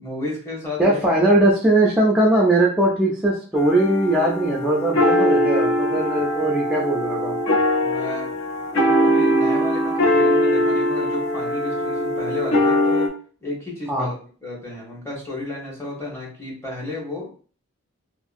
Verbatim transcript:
Movies के साथ यार फाइनल डेस्टिनेशन का ना मेरे को ठीक से स्टोरी याद नहीं है, थोड़ा सा बोल दो मुझे तो फिर मेरे को रिकैप हो जाएगा। एक ही चीज करते हैं, उनका स्टोरी लाइन ऐसा होता है ना कि पहले वो